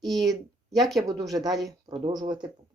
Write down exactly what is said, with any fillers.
І як я буду вже далі продовжувати